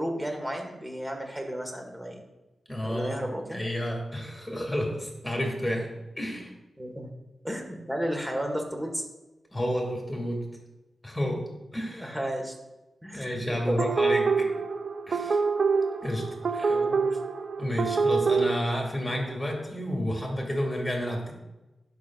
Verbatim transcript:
جروب يعني معين بيعمل حجر مثلا قبل ما ي- قبل ما يهرب اه، او كده. ايوه. خلاص عرفته يعني. هل الحيوان ده اخطبوط؟ هو الاخطبوط. هو. ماشي. ماشي يا عم، برافو عليك. قشطة. ماشي خلاص، انا هقفل معاك دلوقتي وحبة كده ونرجع نلعب تاني.